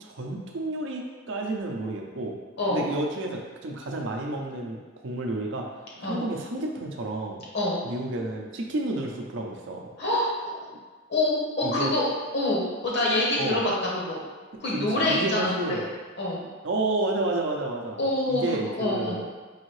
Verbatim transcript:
전통 요리까지는 모르겠고 근데 어. 여중에서 좀 가장 많이 먹는 국물 요리가 어. 한국의 삼계탕처럼 어. 미국에는 치킨 누들 수프라고 있어. 어, 어 이게 그거 어. 어 나 얘기 어. 들어봤다 그거. 그 그치 노래 이게 있잖아 노래. 사실 어. 어 맞아, 맞아, 맞아, 맞아. 오 이게 어어. 그